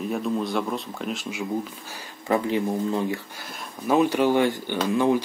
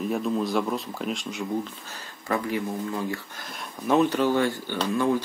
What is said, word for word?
Я думаю, с забросом, конечно же, будут проблемы у многих. На ультра, на ультра